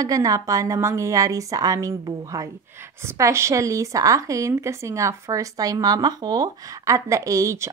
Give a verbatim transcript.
kaganapan na mangyayari sa aming buhay. Especially sa akin kasi nga first time mom ako at the age